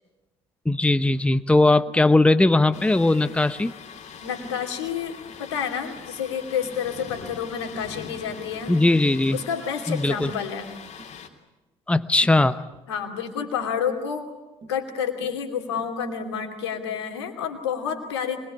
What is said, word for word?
जी जी जी, तो आप क्या बोल रहे थे वहां पे वो नक्काशी? नक्काशी, पता है ना, जैसे कि किस तरह से पत्थरों में नक्काशी की जाती है, जी जी जी, उसका बेस्ट बिल्कुल। एग्जाम्पल है। अच्छा। हाँ बिल्कुल, पहाड़ों को कट करके ही गुफाओं का निर्माण किया गया है, और बहुत प्यारी